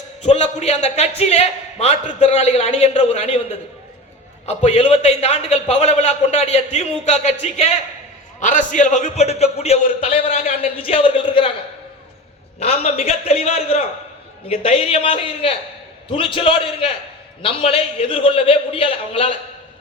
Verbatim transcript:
சொல்லக்கூடிய அந்த கட்சியிலே மாற்றுத்திறனாளிகள் அணி என்ற ஒரு அணி வந்தது. அப்போ எழுபத்தைந்து ஆண்டுகள் பவள விழா கொண்டாடிய திமுக கட்சிக்கு அரசியல் வகுப்பெடுக்கக்கூடிய ஒரு தலைவராக அண்ணன் விஜய் அவர்கள் இருக்கிறாங்க. நாம மிக தெளிவா இருக்கிறோம். நீங்க தைரியமாக இருங்க, துணிச்சலோடு இருங்க. நம்மளை எதிர்கொள்ளவே முடியல அவங்களால.